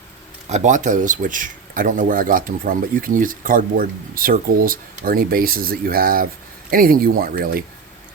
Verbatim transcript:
I bought those, which I don't know where I got them from, but you can use cardboard circles or any bases that you have, anything you want really.